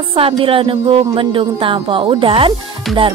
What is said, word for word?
sambil nunggu mendung tanpa udan.